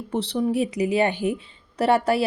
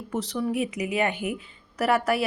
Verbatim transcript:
पुसून घेतलेली आहे. तर आता या